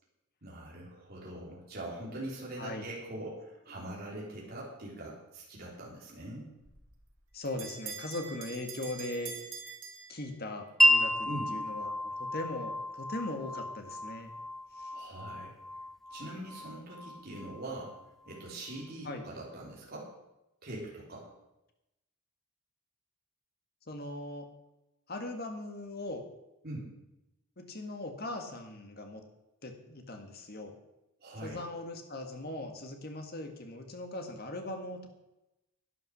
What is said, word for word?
なるほど。じゃあ、ほんとにそれだはい。けこう、ハマられてたっていうか、好きだったんですね。そうですね、家族の影響で聴いた音楽っうん。ていうのは、とてもとても多かったですね。はい。ちなみにその時っていうのは、えっと、CD はい。とかだったんですか？テープとか。その、アルバムをうん。うちのお母さんが持っていたんですよ。サはい。ザンオールスターズも鈴木雅之もうちのお母さんがアルバムを